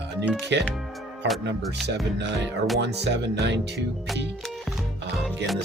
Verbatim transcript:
a new kit, part number seven nine or one seven nine two P. Uh, again, this